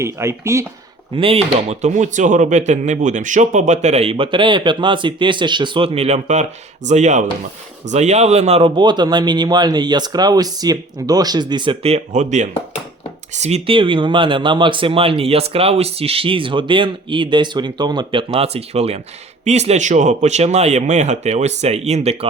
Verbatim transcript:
ай пі невідомо, тому цього робити не будемо. Що по батареї? Батарея п'ятнадцять тисяч шістсот міліампер заявлено. Заявлена робота на мінімальній яскравості до шістдесят годин. Світив він в мене на максимальній яскравості шість годин і десь орієнтовно п'ятнадцять хвилин. Після чого починає мигати ось цей індикатор.